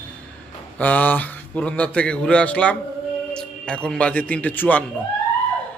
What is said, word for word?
পুরন্দর থেকে ঘুরে আসলাম, এখন বাজে তিনটে চুয়ান্ন।